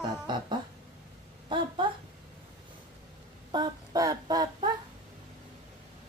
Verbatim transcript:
Papa, papa, papa, papa, papa.